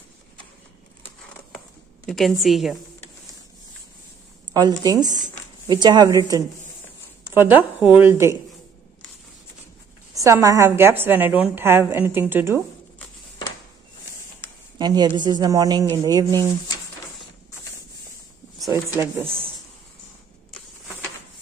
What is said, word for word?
You can see here all the things which I have written for the whole day. Some I have gaps when I don't have anything to do. And here this is the morning, in the evening. So it's like this.